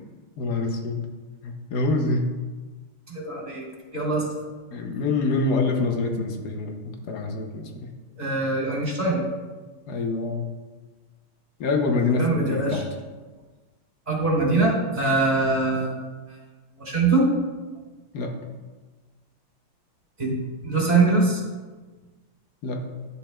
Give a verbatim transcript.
يا نهار اسود. يا هوزي. عيب عليك، يلا اسأل. مين مين مؤلف نظرية النسبية؟ مخترع نظرية النسبية؟ آه أينشتاين. أيوه. إيه أكبر مدينة في كمل يا الولايات باشا. المتحدة؟ أكبر مدينة آه واشنطن. لا. لوس أنجلوس. لا.